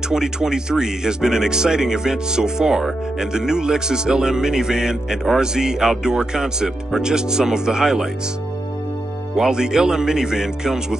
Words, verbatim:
twenty twenty-three has been an exciting event so far, and the new Lexus L M minivan and R Z outdoor concept are just some of the highlights. While the L M minivan comes with